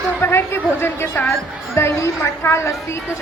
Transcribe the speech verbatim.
दोपहर के भोजन के साथ दही, मट्ठा, लस्सी, कुछ